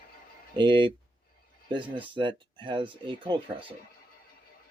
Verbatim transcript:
a business that has a cold presser.